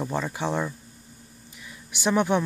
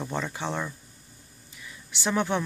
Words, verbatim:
watercolor. Some of them